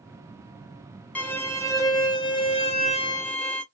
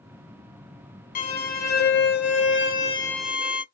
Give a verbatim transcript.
(no speech)